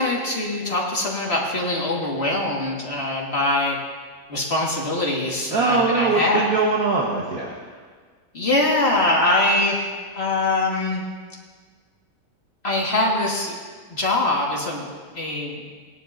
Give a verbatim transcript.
wanted to talk to someone about feeling overwhelmed uh, by responsibilities uh, that I Oh, what's been have. going on with you? Yeah, I um I have this job. It's a a